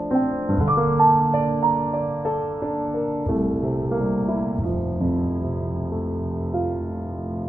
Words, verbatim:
(no speech)